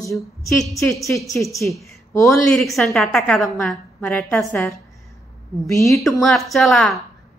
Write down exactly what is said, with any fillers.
చి చి చి చి చి ఓన్ లిరిక్స్ అంటే అట్టా కాదమ్మా, మరి ఎట్టా సార్? బీట్ మార్చాలా?